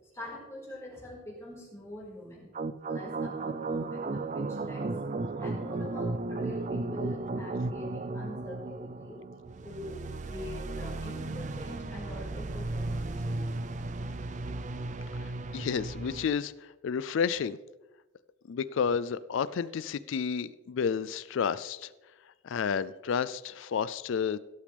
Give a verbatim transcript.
Startup culture itself becomes more human, less about perfect or pitch decks, and more about real people navigating uncertainty who create uh, meaningful change and also social connection. Yes, which is refreshing because authenticity builds trust and trust fosters